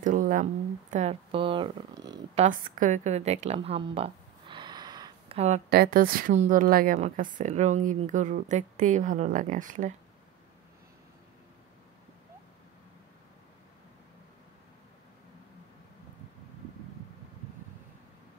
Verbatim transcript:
তুললাম, তারপর টাচ করে করে দেখলাম হাম্বা। কালারটা এত সুন্দর লাগে আমার কাছে, রঙিন গরু দেখতেই ভালো লাগে আসলে।